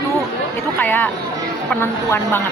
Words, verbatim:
itu itu kayak penentuan banget